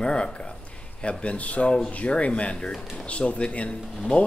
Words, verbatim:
America have been so gerrymandered so that in most